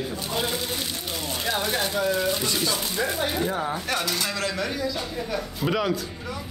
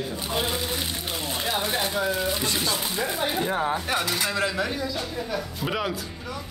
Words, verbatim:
Ja, we krijgen uh, ja. Ja, dus neem er even mee. Bedankt. Bedankt.